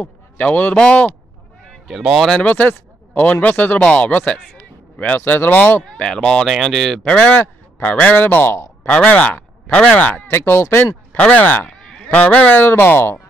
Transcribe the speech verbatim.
Joe with the ball. Get the ball down to Rosas. Oh, and Rosas the ball. Rosas. Rosas the ball. Bat the ball down to Pereira. Pereira the ball. Pereira. Pereira. Take the little spin. Pereira. Pereira the ball.